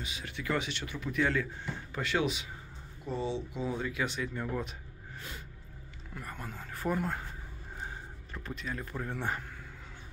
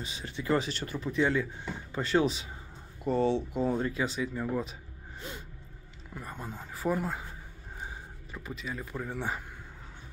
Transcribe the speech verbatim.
Ir tikiuosi čia truputėlį pašils, kol, kol reikės eiti miegoti. Va, mano uniforma truputėlį purvina.